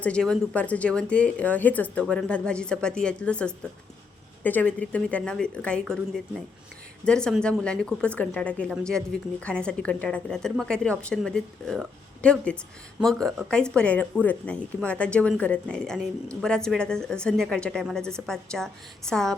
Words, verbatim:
जेवण दुपारचं जेवण ते हेच असतं, वरण भात भाजी चपाती यातलंच असतं. त्याच्या व्यतिरिक्त मी त्यांना काही करून देत नाही. जर समजा मुलांनी खूपच कंटाळा केला, म्हणजे अद्विकने खाण्यासाठी कंटाळा केला, तर मग काहीतरी ऑप्शनमध्ये ठेवतेच. मग काहीच पर्याय उरत नाही की मग आता जेवण करत नाही. आणि बराच वेळ आता संध्याकाळच्या टायमाला जसं पाचच्या सहा